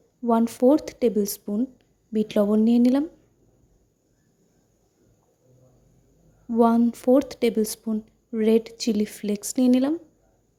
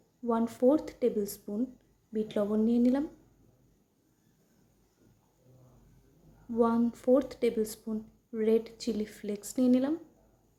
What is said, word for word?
one fourth table spoon bit লবণ নিয়ে নিলাম, one fourth table spoon red chilli flakes নিয়ে নিলাম,